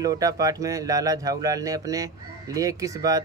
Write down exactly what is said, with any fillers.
लोटा पाठ में लाला झाऊलाल ने अपने लिए किस बात